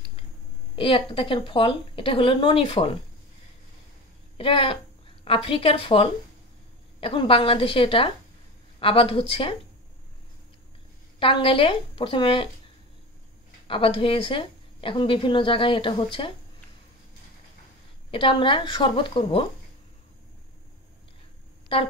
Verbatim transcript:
এই একটা দেখেন ফল, এটা হলো ননি ফল। এটা আফ্রিকার ফল, এখন বাংলাদেশে এটা আবাদ হচ্ছে। টাঙ্গাইলে প্রথমে আবাদ হয়েছে, এখন বিভিন্ন জায়গায় এটা হচ্ছে। এটা আমরা শরবত করব। তার